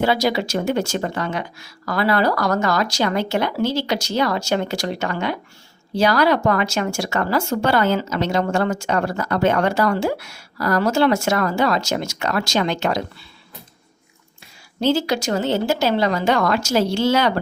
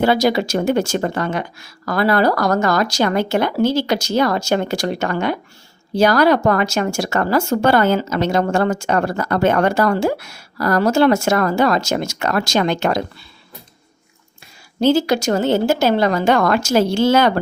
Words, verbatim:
ராஜ்ய கட்சி வந்து வெற்றி பெற்றாங்க. ஆனாலும் அவங்க ஆட்சி அமைக்கலை, நீதி கட்சியை ஆட்சி அமைக்க சொல்லிட்டாங்க. யார் அப்போ ஆட்சி அமைச்சிருக்காருன்னா சுப்பராயன் அப்படிங்கிற முதலமைச்சர் அவர் தான் அப்படி அவர் தான் வந்து முதலமைச்சராக வந்து ஆட்சி அமைச்சு ஆட்சி அமைக்கார். நீதி கட்சி வந்து எந்த டைமில் வந்து ஆட்சியில் இல்லை அப்படின்னு